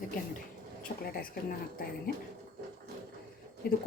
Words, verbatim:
ಇದಕ್ಕೆ ನೋಡಿ chocolate ice ಕ್ರೀಮ್ನ ಹಾಕ್ತಾಯಿದ್ದೀನಿ. ಇದು